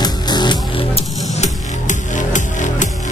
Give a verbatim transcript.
(no speech)